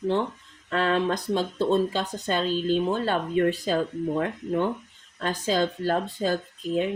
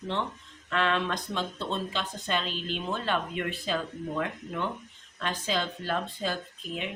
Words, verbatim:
no? Uh, mas magtuon ka sa sarili mo, love yourself more, no? Uh, self-love, self-care,